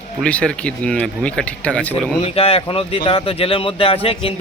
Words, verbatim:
পুলিশের কি ভূমিকা ঠিকঠাক আছে বলে? ভূমিকা এখন অবধি তারা তো জেলের মধ্যে আছে, কিন্তু